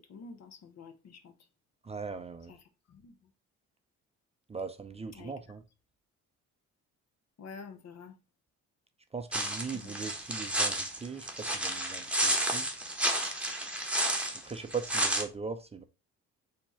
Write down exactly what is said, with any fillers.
tout le monde, hein, sans vouloir être méchante. Ouais, ouais, Ça ouais. va faire tout le monde, hein. Bah, samedi ou Avec... dimanche, hein. Ouais, on verra. Je pense que lui, il voulait aussi les inviter. Je sais pas s'il va les inviter aussi. Après, je sais pas s'il les voit dehors, s'il va.